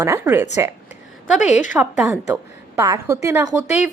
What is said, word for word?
রয়েছে। তবে সপ্তাহান্ত পার হতে না হতেই